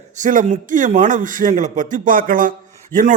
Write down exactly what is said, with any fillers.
சில முக்கியமான விஷயங்களை பற்றி பார்க்கலாம். என்னோட